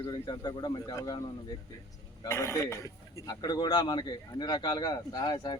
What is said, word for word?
గురించి అంతా కూడా మంచి అవగాహన ఉన్న వ్యక్తి కాబట్టి అక్కడ కూడా మనకి అన్ని రకాలుగా సహాయ సహకారం